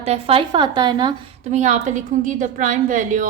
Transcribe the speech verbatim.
आता है फाइव आता है ना, तो मैं यहाँ पे लिखूँगी द प्राइम वैल्यू